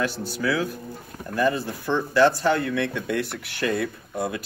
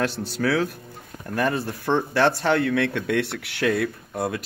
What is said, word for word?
Nice and smooth, and that is the first, that's how you make the basic shape of a